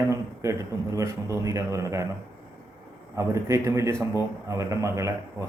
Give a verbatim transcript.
ഒന്നും കേട്ടിട്ടും ഒരു വിഷമം തോന്നിയില്ല എന്ന് പറയുന്നത്. കാരണം അവർക്ക് ഏറ്റവും വലിയ സംഭവം അവരുടെ മകളെ